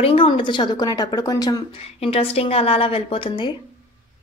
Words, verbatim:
బోరింగ్గా ఉండదు చదువుకునేటప్పుడు, కొంచెం ఇంట్రెస్టింగ్గా అలా అలా వెళ్ళిపోతుంది.